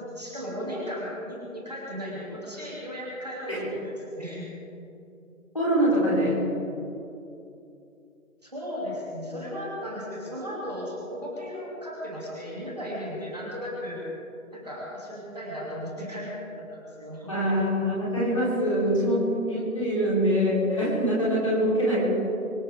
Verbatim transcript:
しかもよねんかん日本に帰ってないのに、今年ようやく帰ろうと思うんですね。コロナとかで。そうですね、それはあったんですけど、その後、保険を飼ってまして、犬がいるんで、なんとなく、なんか一緒にいたいなと思って帰ることになったんですよ。ああ、わかります。うちも言っているんで、なかなか動けない